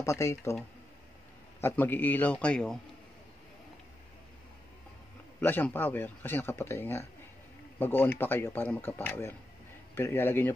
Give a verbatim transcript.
patay ito at mag-iilaw kayo, wala siyang power kasi nakapatay nga. Mag-on pa kayo para magka-power. Pero ilalagay nyo